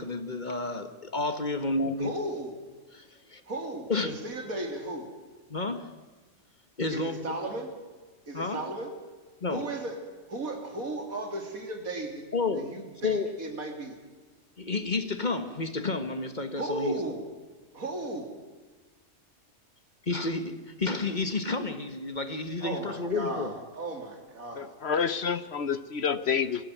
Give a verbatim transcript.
The, the, uh, all three of them. Who? Who? Still dating who? Huh? It's is going it Solomon? Is huh? it Solomon? No. Who is it? Who who are the seed of David oh, that you think oh. it might be? He, he's to come. He's to come. I mean, it's like that's all he's. Who? He's to, he, he's he's he's coming. He's like he's, he's oh the person we're waiting for. Oh my God! The person from the seed of David